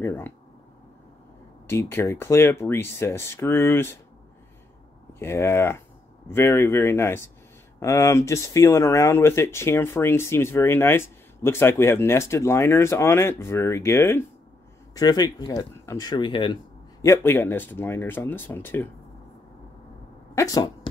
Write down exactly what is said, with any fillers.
You're wrong. Deep carry clip, recessed screws. Yeah, very, very nice. Um, just feeling around with it. Chamfering seems very nice. Looks like we have nested liners on it. Very good. Terrific. We got, I'm sure we had, yep, we got nested liners on this one too. Excellent.